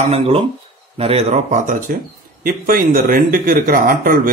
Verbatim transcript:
காரணங்களும் நிறைய தடவை பார்த்தாச்சு. இப்ப இந்த ரெண்டுக்கு இருக்கிற ஆற்றல்